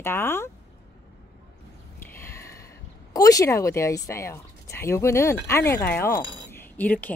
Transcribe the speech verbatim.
꽃이라고 되어 있어요. 자, 요거는 안에가요 이렇게